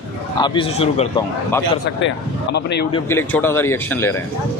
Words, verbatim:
आप ही से शुरू करता हूँ, बात कर सकते हैं? हम अपने यूट्यूब के लिए एक छोटा सा रिएक्शन ले रहे हैं।